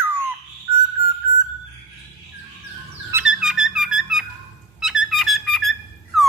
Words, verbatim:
(no speech)